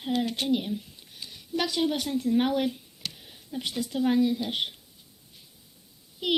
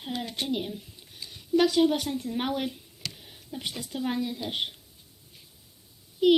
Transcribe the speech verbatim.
ale raczej nie wiem. Babcia chyba stanie ten mały na przetestowanie też.